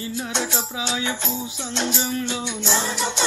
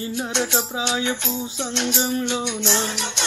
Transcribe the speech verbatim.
నరక ప్రాయపు సంఘంలోన